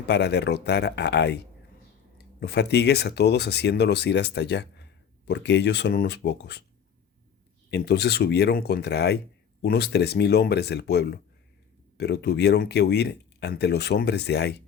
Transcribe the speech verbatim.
para derrotar a Ai. No fatigues a todos haciéndolos ir hasta allá, porque ellos son unos pocos. Entonces subieron contra Ai unos tres mil hombres del pueblo, pero tuvieron que huir ante los hombres de Ai,